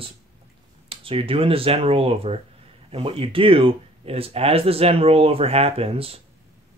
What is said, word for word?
So you're doing the Zen rollover, and what you do is as the Zen rollover happens,